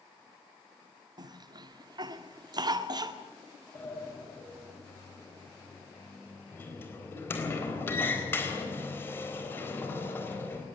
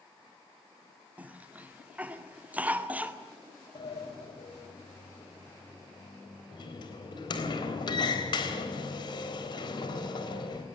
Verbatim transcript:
(no speech)